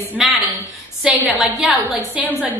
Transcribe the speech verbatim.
Maddie say that like, yeah, like Sam's like